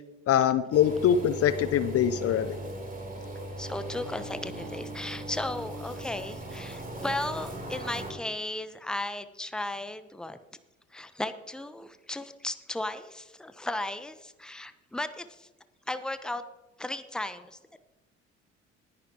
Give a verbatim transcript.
um, play two consecutive days already. So two consecutive days. So okay. Well, in my case, I tried what? Like two, two, twice, thrice. But it's I work out three times